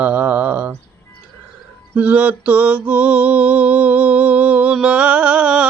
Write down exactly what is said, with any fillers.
যত গুনাহ